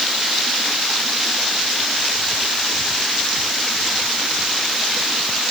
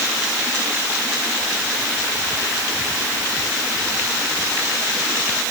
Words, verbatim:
(no speech)